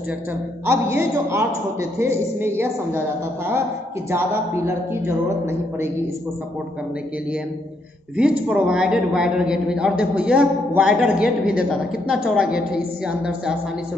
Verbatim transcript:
Structure. अब ये जो आर्च होते थे इसमें यह समझा जाता था कि ज़्यादा पिलर की ज़रूरत नहीं पड़ेगी इसको सपोर्ट करने के लिए। विच प्रोवाइडेड वाइडर गेट विद, और देखो यह वाइडर गेट भी देता था। कितना चौड़ा गेट है, इससे अंदर से आसानी से